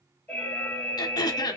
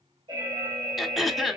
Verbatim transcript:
(no speech)